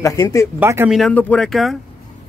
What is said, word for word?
La gente va caminando por acá